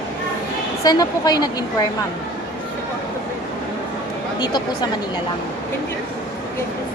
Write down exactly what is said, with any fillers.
Saan na po kayo nag-inquire, ma'am? Dito po sa Manila lang.